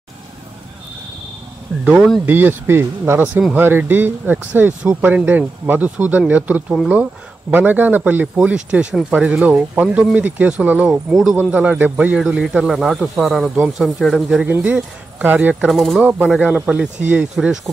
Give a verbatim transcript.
Dhone DSP Narasimha Reddy, excise superintendent Madhusudan నేతృత్వంలో Banaganapalli police station పరిధిలో పంతొమ్మిది కేసులలో మూడు వందల డెబ్బై ఏడు లీటర్ల నాటుసారాను ధ్వంసం చేయడం జరిగింది. కార్యక్రమంలో బనగానపల్లి సిఐ సురేష్ కుమార్